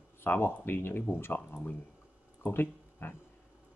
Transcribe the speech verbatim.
xóa bỏ đi những cái vùng chọn mà mình không thích. Đấy.